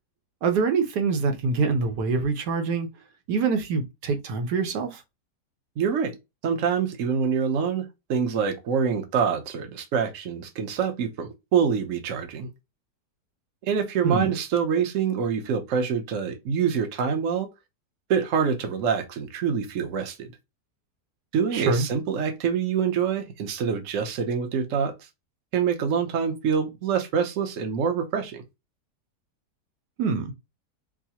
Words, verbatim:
Are there any things that can get in the way of recharging, even if you take time for yourself? You're right. Sometimes, even when you're alone, things like worrying thoughts or distractions can stop you from fully recharging. And if your mind Hmm. is still racing or you feel pressured to use your time well, it's a bit harder to relax and truly feel rested. Doing a Sure. simple activity you enjoy instead of just sitting with your thoughts can make alone time feel less restless and more refreshing. Hmm.